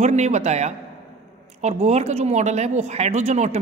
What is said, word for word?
Bohr ने बताया, और बोहर का जो मॉडल है वो हाइड्रोजन